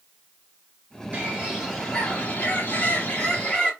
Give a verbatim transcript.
(no speech)